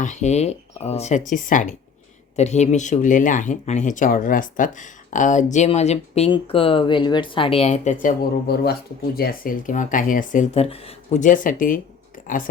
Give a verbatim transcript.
आहे अशाची साडी. तर हे मी शिवलेले आहे आणि ह्याचे ऑर्डर असतात. जे माझे पिंक वेल्वेट साडी आहे त्याच्याबरोबर वास्तुपूजा असेल किंवा काही असेल तर पूजेसाठी असं